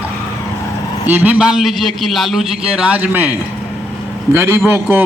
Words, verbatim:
ये भी मान लीजिए कि लालू जी के राज में गरीबों को,